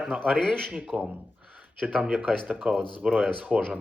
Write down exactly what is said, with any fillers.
Орешником, чи там якась така от зброя схожа